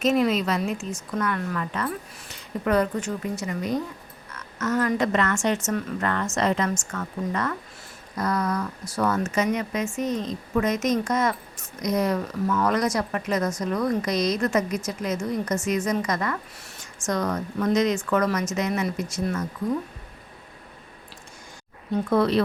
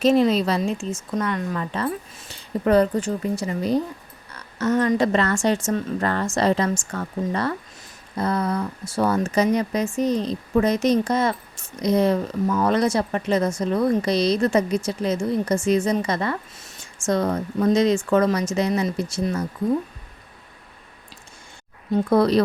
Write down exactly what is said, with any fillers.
Okay, నేను ఇవన్నీ తీసుకున్నాను అనమాట ఇప్పటివరకు చూపించినవి. అంటే బ్రాస్ ఐటమ్స్ బ్రాస్ ఐటమ్స్ కాకుండా సో అందుకని చెప్పేసి ఇప్పుడైతే ఇంకా మామూలుగా చెప్పట్లేదు అసలు, ఇంకా ఏది తగ్గించట్లేదు, ఇంకా సీజన్ కదా, సో ముందే తీసుకోవడం మంచిదైంది అనిపించింది నాకు. ఇంకో